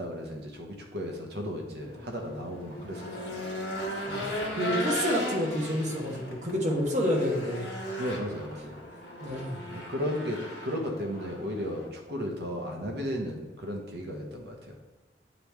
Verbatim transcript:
그래서 이제 조기 축구에서 저도 이제 하다가 나오고 그래서 패스 같은 것도 좀 있어가지고 그게 좀 없어져야 되는데. 예, 맞아요. 네. 그런 게 그런 것 때문에 오히려 축구를 더 안 하게 되는 그런 계기가 됐던 것 같아요.